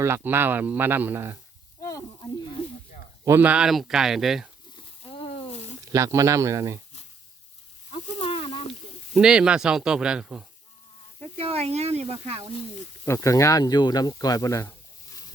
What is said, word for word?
หลักมากมานำนะเอออันนี้โอนมาอันน้ำไก่เด้เออหลักมานำเลยนะนี่เอาขึ้นมานำนี่มาสองตัวพอได้พอก็จอยงามอยู่บ่ขาวนี่เออก็งามอยู่น้ำก่อยพอแล้ว